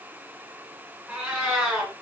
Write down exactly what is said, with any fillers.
(no speech)